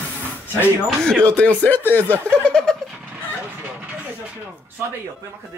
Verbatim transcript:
Aí, eu tenho certeza. Sobe aí, ó, põe uma cadeira.